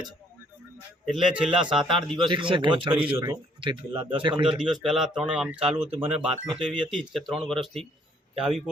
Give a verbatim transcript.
એટલે છેલ્લા સાત આઠ દિવસથી હું વોચ કરી રહ્યો હતો. છેલ્લા દસ પંદર દિવસ પહેલાં ત્રણ આમ ચાલુ હતું. મને બાતમી તો એવી હતી કે ત્રણ વર્ષથી કે આવી